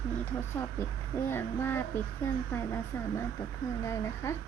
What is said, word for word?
มีทดสอบปิดเครื่องว่าปิดเครื่องไปแล้วสามารถเปิดเครื่องได้นะคะ